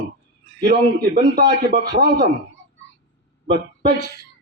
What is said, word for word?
Kilong ki benta ki bak harau tam, but page